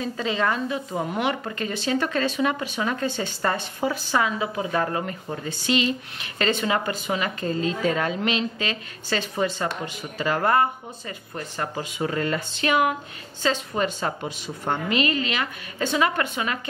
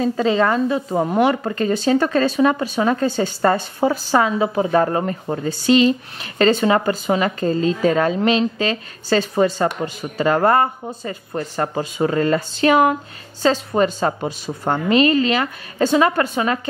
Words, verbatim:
entregando tu amor, porque yo siento que eres una persona que se está esforzando por dar lo mejor de sí. Eres una persona que literalmente se esfuerza por su trabajo, se esfuerza por su relación, se esfuerza por su familia. Es una persona que